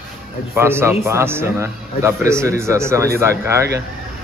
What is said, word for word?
passo a passo, né, né? da pressurização ali da carga.